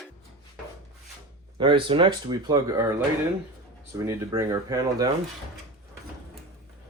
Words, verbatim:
All right, so next we plug our light in. So we need to bring our panel down.